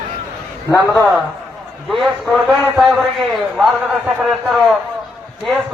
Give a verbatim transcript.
ನಮ್ದು G S Kulkarni ಸಾಹೇಬರಿಗೆ ಮಾರ್ಗದರ್ಶಕರಿರ್ತಾರೋ G S